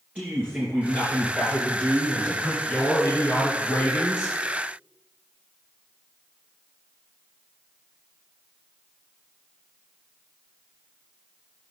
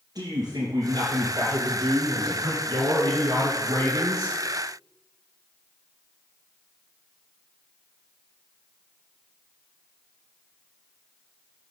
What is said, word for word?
Do you think we've nothing better to do than to print your idiotic ravings?